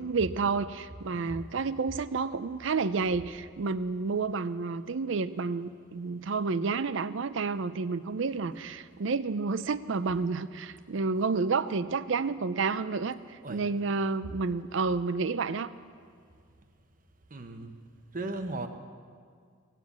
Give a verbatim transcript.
tiếng Việt thôi, và các cái cuốn sách đó cũng khá là dày. Mình mua bằng uh, tiếng Việt bằng thôi mà giá nó đã quá cao rồi, thì mình không biết là nếu như mua sách mà bằng uh, ngôn ngữ gốc thì chắc giá nó còn cao hơn nữa. Ôi. Nên uh, mình ừ mình nghĩ vậy đó. Ừ, rất là ngọt.